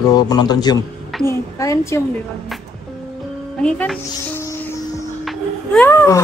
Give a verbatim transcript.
Bro, penonton cium. Nih, kalian cium deh. Wangi kan?